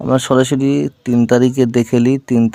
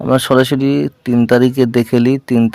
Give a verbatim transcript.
আমরা সরাসরি তিন তারিখে দেখে নিই। তিন